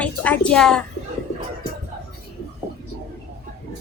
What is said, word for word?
Itu aja.